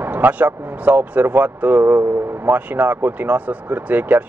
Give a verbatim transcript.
Așa cum s-a observat, mașina a continuat să scârție chiar